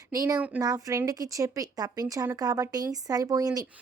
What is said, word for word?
నేను నా ఫ్రెండ్కి చెప్పి తప్పించాను కాబట్టి సరిపోయింది.